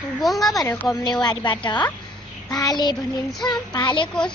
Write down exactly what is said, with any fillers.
गोङ्गा भनेको कम्नेवारीबाट भाले भनिन्छ। भालेको